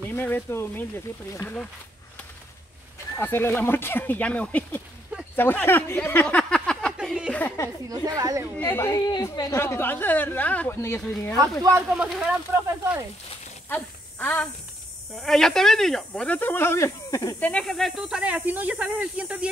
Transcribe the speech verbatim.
A mí me ve todo humilde, sí, pero yo solo hacerle el amor y ya me voy. Se voy a... Si no se vale, güey. Pero actuar de verdad. Pues, no, yo soy niño, actuar pues. Como si fueran profesores. Ah. Eh, ya te ves, niño. Vos te estás volando bien. Tenés que hacer tu tarea, si no ya sabes el ciento diez.